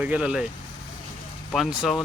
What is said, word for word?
गेलेलं आहे पंचावन्न